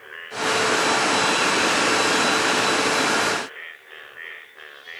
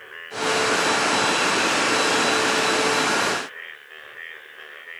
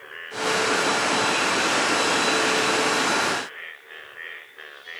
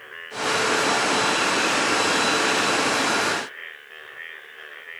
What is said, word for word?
(no speech)